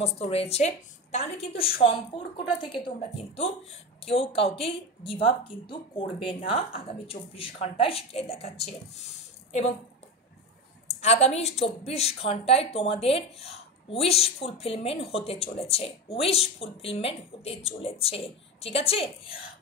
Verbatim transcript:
সমস্ত রয়েছে, তাহলে কিন্তু সম্পর্কটা থেকে তোমরা কিন্তু কেউ কাউকে গিভ আপ কিন্তু করবে না আগামী চব্বিশ ঘন্টায়, সেটাই দেখাচ্ছে। এবং আগামী চব্বিশ ঘন্টায় তোমাদের উইশ ফুলফিলমেন্ট হতে চলেছে, উইশ ফুলফিলমেন্ট হতে চলেছে, ঠিক আছে।